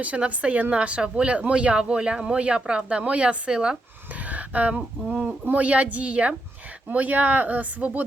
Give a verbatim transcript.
Що на все є наша воля, моя воля, моя правда, моя сила, моя дія, моя свобода.